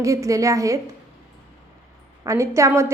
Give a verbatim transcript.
घेतलेले आहेत आणि त्यामध्ये